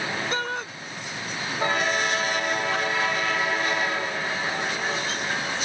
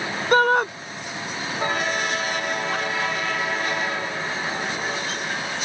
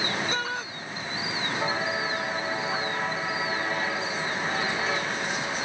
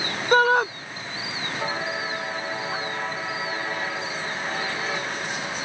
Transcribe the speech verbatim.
(no speech)